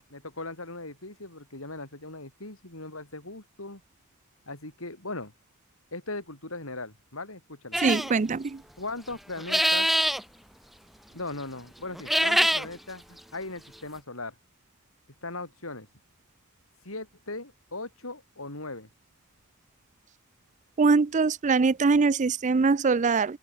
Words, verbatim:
Me tocó lanzar un edificio porque ya me lancé ya un edificio y no me parece justo. Así que, bueno, esto es de cultura general, ¿vale? Escúchalo. Sí, cuéntame. ¿Cuántos planetas? No, no, no. Bueno, sí. ¿Cuántos planetas hay en el sistema solar? Están las opciones. ¿Siete, ocho o nueve? ¿Cuántos planetas en el sistema solar?